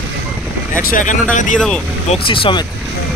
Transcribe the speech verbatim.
একশো একান্ন টাকা দিয়ে দেবো বক্সির সমেত।